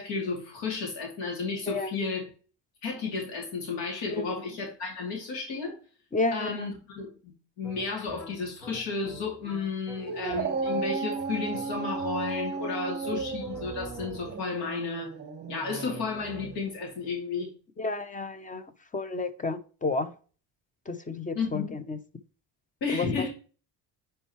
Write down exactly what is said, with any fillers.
viel so frisches Essen, also nicht so Ja. viel fettiges Essen zum Beispiel, worauf ich Mhm. jetzt leider nicht so stehe. Ja. Ähm, mehr so auf dieses frische Suppen, ähm, irgendwelche Frühlings-Sommerrollen oder Sushi, so das sind so voll meine ja, ist so voll mein Lieblingsessen irgendwie. Ja, ja, ja, voll lecker. Boah, das würde ich jetzt voll Mhm. gern essen. So was machst